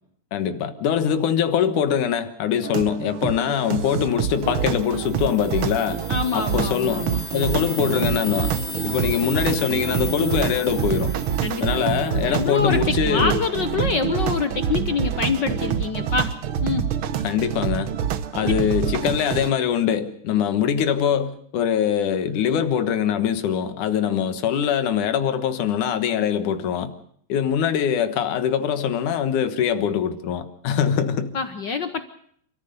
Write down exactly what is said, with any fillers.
கண்டிப்பா. "இதோட இது கொஞ்சம் கொழுப்பு போட்டுருங்கண்ணே" அப்படின்னு சொல்லணும். எப்போன்னா, அவன் போட்டு முடிச்சுட்டு பாக்கெட்ல போட்டு சுத்துவான் பார்த்தீங்களா? ஆமா, அப்போ ஆமா, ஆமா, சொல்லும். ஆமா. "கொஞ்சம் கொழுப்பு போட்டுருங்கண்ணேன்னுவான்." இப்போ நீங்க முன்னாடியே சொன்னீங்கன்னா, அந்த கொழுப்பு எடையோட போயிரும். கண்டிப்பா. அதனால எடை எவ்ளோ போட்டு ஒரு டெக் முடிச்சு வாங்குறதுக்குள்ள எவ்ளோ ஒரு டெக்னிக் நீங்க பயன்படுத்தியிருக்கீங்கப்பா! ம். கண்டிப்பாங்க. அது இப் சிக்கன்லயே அதே மாரி உண்டு. நம்ம முடிக்கிறப்போ, ஒரு "லிவர் போட்டுருங்கண்ணே" அப்படின்னு சொல்லுவோம். அது நம்ம சொல்ல நம்ம எடை போடுறப்போ சொன்னோம்னா, அதையும் எடையில போட்டுருவான். இது முன்னாடி க அதுக்கப்புறம் சொன்னோம்னா வந்து ஃப்ரீயா போட்டு குடுத்துருவான். அப்பா! ஏகப்பட்ட